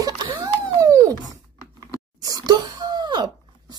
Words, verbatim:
Out! Stop!